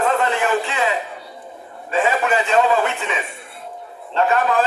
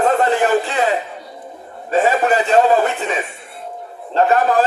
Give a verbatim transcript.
Sasa nigeukie dhehebu la Jehovah Witness. Na kama